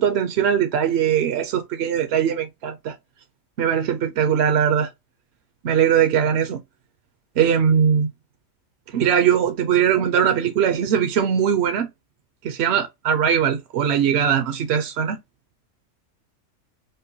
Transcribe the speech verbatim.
atención al detalle, a esos pequeños detalles me encanta. Me parece espectacular, la verdad. Me alegro de que hagan eso. Em, Mira, yo te podría recomendar una película de ciencia ficción muy buena que se llama Arrival o La Llegada, no sé si te suena.